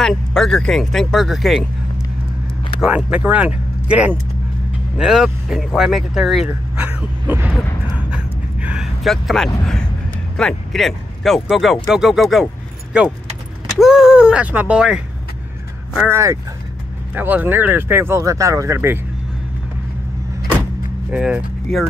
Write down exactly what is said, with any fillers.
Come on, Burger King. Think Burger King. Go on, make a run. Get in. Nope, didn't quite make it there either. Chuck, come on. Come on, get in. Go, go, go, go, go, go, go. Go. Woo, that's my boy. All right. That wasn't nearly as painful as I thought it was going to be. Uh, you're